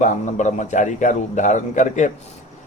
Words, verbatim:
ब्रह्मचारी का रूप धारण करके